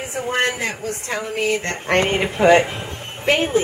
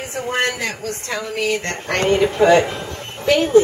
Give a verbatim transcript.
This is the one that was telling me that I need to put bay leaves.